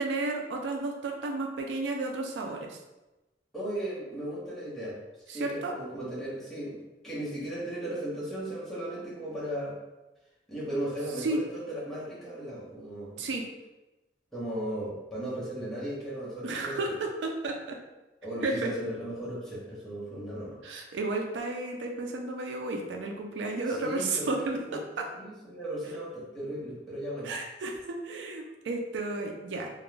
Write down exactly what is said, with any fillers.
tener otras dos tortas más pequeñas de otros sabores, Oye, me gusta la idea. Sí, es ¿cierto? como, como tener, sí, que ni siquiera tener la presentación, sino solamente como para. Ellos podemos hacer las mejores Sí, tortas, las más ricas al lado, como, sí. como para no ofrecerle a nadie que no nosotros podemos. O bueno, quizás esa no es la mejor opción, eso fue un error. Igual estáis estáis pensando medio egoísta en el cumpleaños de otra Sí, yo persona. sí, sí, soy una persona bastante terrible, pero ya bueno. Esto, ya.